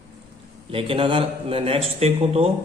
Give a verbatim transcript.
लेकिन अगर मैं नेक्स्ट देखूं तो